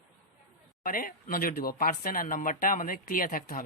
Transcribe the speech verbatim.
পরে নজর দেবো, পার্সেন্ট আর নাম্বারটা আমাদের ক্লিয়ার থাকতে হবে।